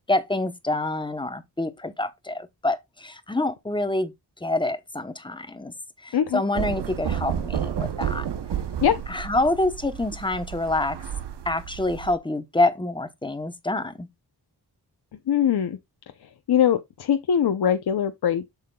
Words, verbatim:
get things done or be productive, but I don't really get it sometimes. Okay. So I'm wondering if you could help me with that. Yeah. How does taking time to relax actually help you get more things done? Hmm. You know, taking regular break